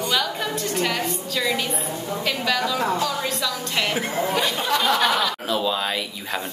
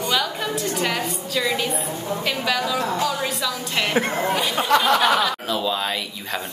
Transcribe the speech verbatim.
Welcome to Jeff's Journeys in Belo Horizonte. I don't know why you haven't